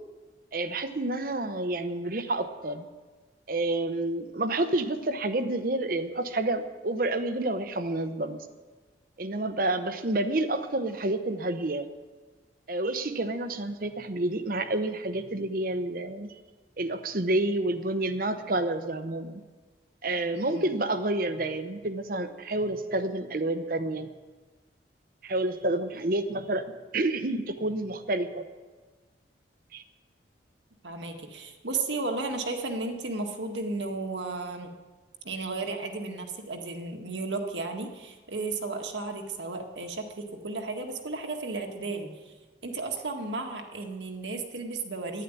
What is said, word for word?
آآ باحس إنها يعني مريحة أكتر. آمم ما باحطش بس الحاجات دي غير آآ ما باحطش حاجة over أوي غير لو ريحة مناسبة مثلًا، إنما ب بس باميل أكتر للحاجات الهادية. آآ وشي كمان عشان فاتح بيليق معاه أوي الحاجات اللي هي ال الأوكسيديه والبني الnut colors عمومًا. آآ ممكن بقى أغيّر ده، يعني ممكن مثلًا أحاول أستخدم ألوان تانية، أحاول أستخدم حاجات مثلًا تكون مختلفة. فاهماكِ. بُصّي والله أنا شايفة إن أنتِ المفروض إنه يعني غيّري عادي من نَفْسِك as in new look يعني، آآ سواء شعرِك، سواء شكلِك وكل حاجة، بس كل حاجة في الاعتدال. أنتِ أصلًا مع إن الناس تلبس بواريك